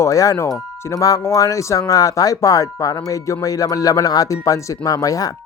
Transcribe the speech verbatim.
Ayan o, sinamahan ko nga ng isang uh, Thai part para medyo may laman-laman ng ating pansit mamaya.